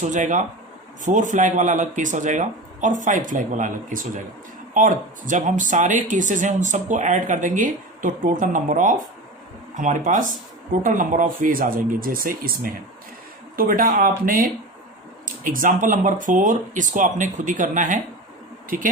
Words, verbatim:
हो जाएगा, four flag वाला अलग केस हो जाएगा और फाइव फ्लैग वाला अलग केस हो जाएगा। और जब हम सारे केसेस हैं उन सबको ऐड कर देंगे तो टोटल नंबर ऑफ हमारे पास टोटल नंबर ऑफ वेज आ जाएंगे, जैसे इसमें है। तो बेटा आपने एग्जाम्पल नंबर फोर इसको आपने खुद ही करना है, ठीक है।